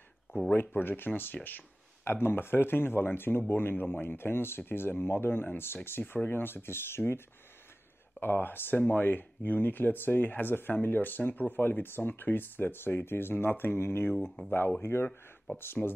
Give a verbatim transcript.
Great projection سیاش. At number thirteen, Valentino Born in Roma Intense. It is a modern and sexy fragrance. It is sweet, uh, semi-unique, let's say, has a familiar scent profile with some twists, let's say. It is nothing new, wow here, but smells